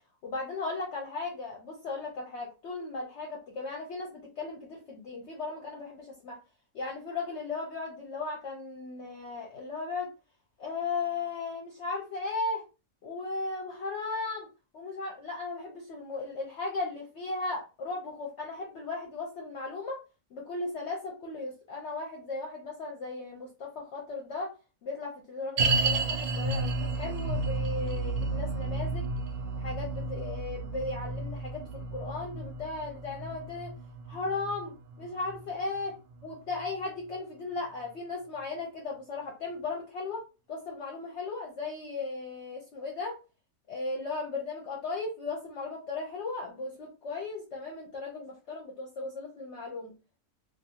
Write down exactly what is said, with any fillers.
وبعدين هقول لك على حاجه، بص هقول لك على حاجه، طول ما الحاجه بتتكلم، يعني في ناس بتتكلم كتير في الدين في برامج انا ما بحبش اسمعها. يعني في الراجل اللي هو بيقعد، اللي هو كان آه، اللي هو بيقعد آه مش عارفه ايه وحرام ومش عارف، لا انا ما بحبش الم... الحاجه اللي فيها رعب وخوف. انا احب الواحد يوصل المعلومه بكل سلاسه بكل يسر. انا واحد زي واحد مثلا زي مصطفى خاطر ده بيطلع في التلفزيون بطريقه حلوه، بيجيب ناس نماذج حاجات بت... بيعلمنا حاجات في القرآن بتاع بتاعنا حرام مش عارفة ايه وبتاع. اي حد يتكلم في الدين لا، في ناس معينة كده بصراحة بتعمل برامج حلوة توصل معلومة حلوة، زي اسمه ايه ده اللي هو برنامج قطايف، بيوصل معلومة بطريقة حلوة بأسلوب كويس. تمام، انت راجل محترم بتوصل وصلت للمعلومة.